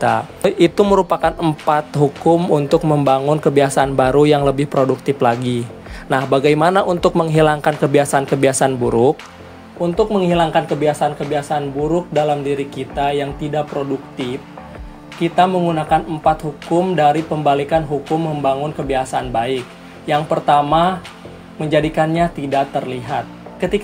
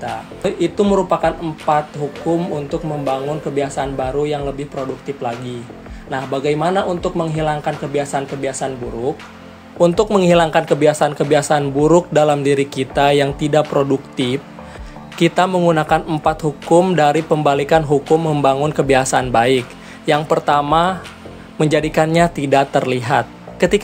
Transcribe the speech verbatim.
kita. Itu merupakan empat hukum untuk membangun kebiasaan baru yang lebih produktif lagi. Nah, bagaimana untuk menghilangkan kebiasaan-kebiasaan buruk? Untuk menghilangkan kebiasaan-kebiasaan buruk dalam diri kita yang tidak produktif, kita menggunakan empat hukum dari pembalikan hukum membangun kebiasaan baik. Yang pertama, menjadikannya tidak terlihat. Ketika